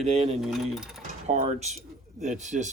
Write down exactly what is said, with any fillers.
in and you need parts, that's just